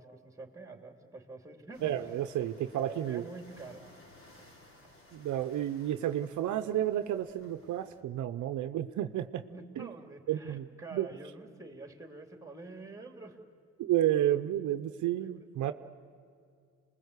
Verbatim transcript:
Você vai apanhar, tá? Você pode falar só isso. É, eu sei, tem que falar aqui mesmo. Não, e, e se alguém me falar, ah, você lembra daquela cena do clássico? Não, não lembro. Não, cara, eu não sei. Acho que é melhor você falar, lembro. Lembro, lembro sim. Mas